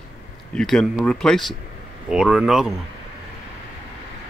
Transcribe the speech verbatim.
you can replace it, order another one.